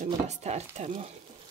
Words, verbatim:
me la startemo.